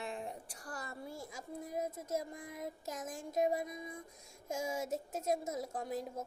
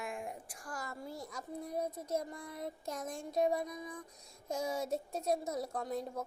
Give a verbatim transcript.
আমি আপনারা যদি আমার ক্যালেন্ডার বানানো দেখতে চান তাহলে কমেন্ট বক্স